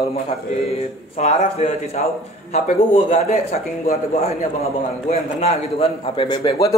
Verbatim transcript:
rumah sakit Selaras daerah Cisauk. H P gue gue gade saking gue kata gue ah ini abang-abangan gue yang kena gitu kan H P B B gue tuh